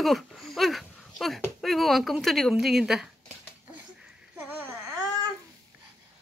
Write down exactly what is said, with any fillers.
어이구, 어이구, 어이구, 어이구, 왕꿈틀이가 움직인다.